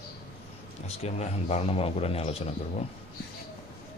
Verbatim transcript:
আজকে আমরা এখন বারো নম্বর অঙ্কটা নিয়ে আলোচনা করব।